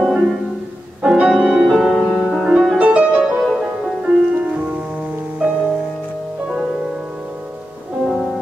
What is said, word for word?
(no speech)